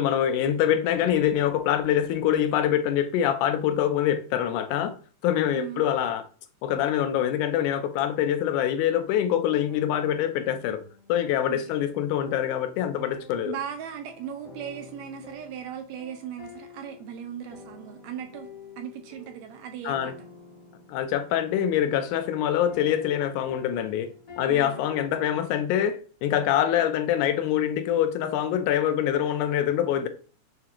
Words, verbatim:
మనం ఎంత పెట్టినా గానీ ఇది నేను ఒక పాట ప్లే చేస్తే ఇంకోడు ఈ పాట పెట్టని చెప్పి ఆ పాట పూర్తవ్వకముందే చెప్తారనమాట. సో మేము ఎప్పుడు అలా ఒక దాని మీద ఉంటాం. ఎందుకంటే నేను ఒక పాట ప్లే చేసేలోపు అయిపోయేలోపే ఇంకొకళ్ళు ఇది పాట పెట్టే పెట్టేస్తారు. సో ఇక ఎవరి డెసిషన్‌లు తీసుకుంటూ ఉంటారు కాబట్టి అంత పట్టించుకోలేదు. బాగా అంటే నువ్వు ప్లే చేసిందైనా సరే, వేరే వాళ్ళు ప్లే చేసిందైనా సరే, అరే భలే ఉందిరా సాంగ్ అన్నట్టు అనిపించి ఉంటది కదా! అది ఏ ఆ! పాట? అది చెప్పాలంటే మీరు 'ఘర్షణ' సినిమాలో 'చెలియా చెలియా' అనే సాంగ్ ఉంటుందండి. అది ఆ సాంగ్ ఎంత ఫేమస్ అంటే ఇంకా కార్‌లో ఎళ్తుంటే నైట్ మూడుకి వచ్చిన సాంగ్ డ్రైవర్ కూడా నిద్ర ఉన్నది నిద్ర కూడా పోద్ది.